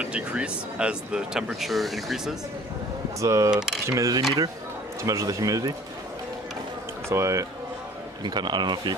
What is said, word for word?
decrease as the temperature increases. It's a humidity meter to measure the humidity. So I, you can kind of, I don't know if you